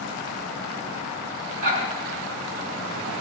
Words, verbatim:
(no speech)